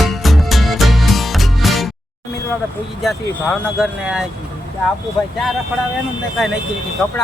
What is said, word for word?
મિત્રો આપણે પહોંચી ગયા છીએ ભાવનગર ને આપું ભાઈ ક્યાં રખડાવે એનું ને કઈ નક્કી નથી. કપડા